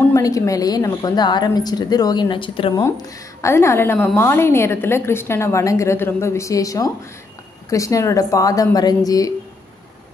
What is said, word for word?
மூணு மணிக்கு மேலேயே நமக்கு வந்து ஆரம்பிச்சிருது ரோகிணி நட்சத்திரமும். அதனால நம்ம மாலை நேரத்தில் கிருஷ்ணனை வணங்குறது ரொம்ப விசேஷம். கிருஷ்ணனோட பாதம் வரைஞ்சி